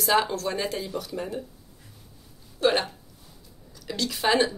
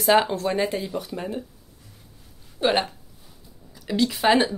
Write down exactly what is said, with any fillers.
Ça, on voit Nathalie Portman. Voilà. Big fan.